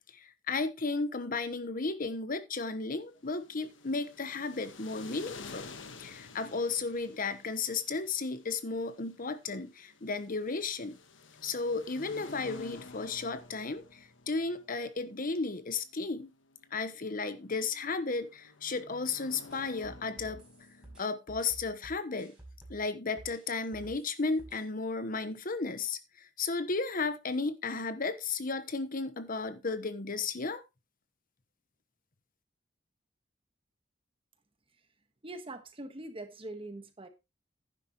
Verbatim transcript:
I think combining reading with journaling will keep make the habit more meaningful. I've also read that consistency is more important than duration. So even if I read for a short time, doing uh, it daily is key. I feel like this habit should also inspire other uh, positive habit like better time management and more mindfulness. So do you have any habits you're thinking about building this year? Yes, absolutely. That's really inspiring.